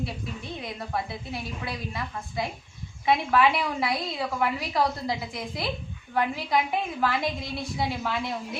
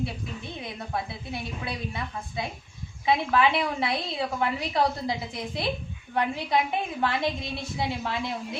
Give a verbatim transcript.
చెప్పింది ఇదేందో పద్ధతి, నేను ఇప్పుడే విన్నా ఫస్ట్ టైం, కానీ బాగానే ఉన్నాయి. ఇది ఒక వన్ వీక్ అవుతుందట చేసి, వన్ వీక్ అంటే ఇది బాగానే గ్రీనిష్ అని బాగానే ఉంది.